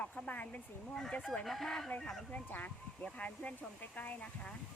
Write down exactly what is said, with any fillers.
ดอกขบานเป็นสีม่วงจะสวยมากๆเลยค่ะเพื่อนๆจ๋าเดี๋ยวพาเพื่อนชมใกล้ๆนะคะ